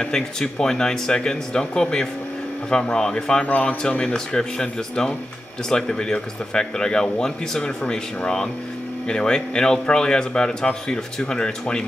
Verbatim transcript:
I think two point nine seconds. Don't quote me if, if I'm wrong. If I'm wrong, tell me in the description. Just don't dislike the video because the fact that I got one piece of information wrong. Anyway, and it probably has about a top speed of two hundred twenty